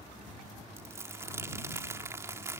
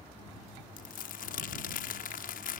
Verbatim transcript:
(no speech)